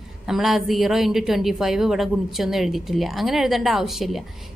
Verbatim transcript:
നമ്മൾ ആ zero into twenty five ഇവിടെ ഗുണിച്ചൊന്നും എഴുതിയിട്ടില്ല. അങ്ങനെ എഴുതേണ്ട ആവശ്യമില്ല.